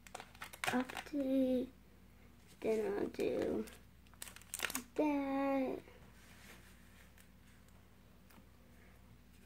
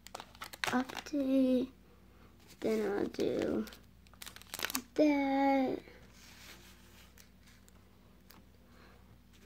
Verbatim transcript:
update. Then I'll do that.